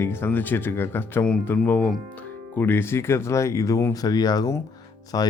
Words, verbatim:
நீங்கள் சந்திச்சிட்ருக்க கஷ்டமும் துன்பமும் கூடிய சீக்கிரத்தில் இதுவும் சரியாகும். சாய்